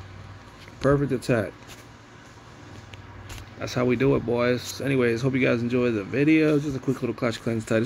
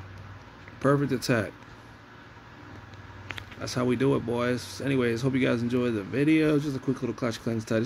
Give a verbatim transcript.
Perfect attack. That's how we do it, boys. Anyways, hope you guys enjoyed the video. Just a quick little Clash of Clans title.